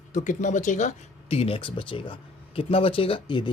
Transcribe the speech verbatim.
तो कितना बचेगा, तीन एक्स बचेगा। कितना बचेगा, ये